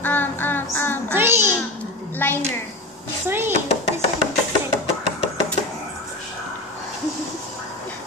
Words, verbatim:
Um, um, um, three. Uh, uh, liner. Three.